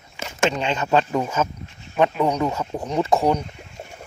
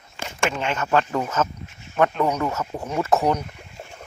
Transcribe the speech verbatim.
เป็นไงครับวัดดูครับวัดดวงดูครับโอ้โหมุดโคน